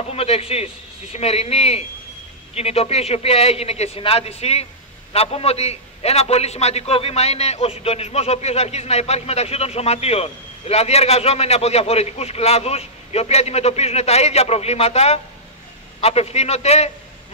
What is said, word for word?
Να πούμε το εξής, στη σημερινή κινητοποίηση η οποία έγινε και συνάντηση, να πούμε ότι ένα πολύ σημαντικό βήμα είναι ο συντονισμός ο οποίος αρχίζει να υπάρχει μεταξύ των σωματείων. Δηλαδή εργαζόμενοι από διαφορετικούς κλάδους, οι οποίοι αντιμετωπίζουν τα ίδια προβλήματα, απευθύνονται